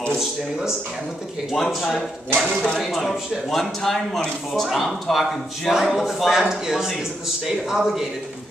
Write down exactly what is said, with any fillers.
With stimulus and with the K through twelve shift. One time money. One time money, folks. Fine. I'm talking general Fine, but the fact is, money. is that the state obligated